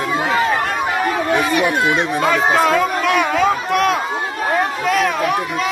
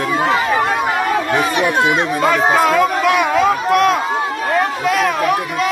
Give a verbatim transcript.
थोड़े